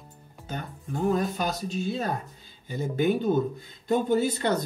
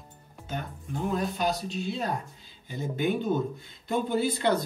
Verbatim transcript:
tá? Não é fácil de girar, ela é bem dura. Então, por isso que às